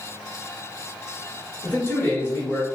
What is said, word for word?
Within two days, we were